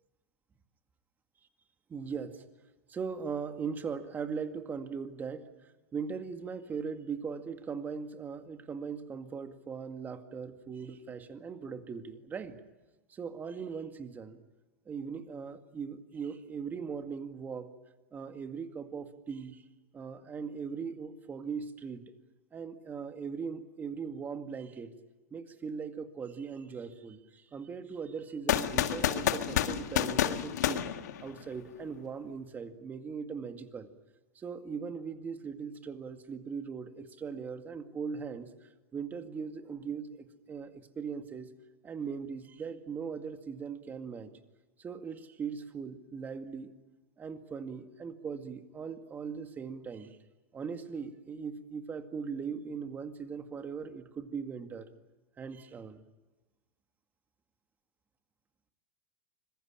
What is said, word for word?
Yes. So, uh, in short, I would like to conclude that winter is my favorite because it combines uh, it combines comfort, fun, laughter, food, fashion, and productivity. Right. So all in one season. Evening, uh, you, you, every morning walk, uh, every cup of tea, uh, and every foggy street, and uh, every every warm blankets makes feel like a cozy and joyful. Compared to other seasons, winter has the perfect balance of chill outside and warm inside, making it a magical. So even with these little struggles, slippery road, extra layers, and cold hands, winter gives gives ex, uh, experiences and memories that no other season can match. So it's peaceful, lively, and funny and cozy all all the same time. Honestly, if if I could live in one season forever, it could be winter, hands down.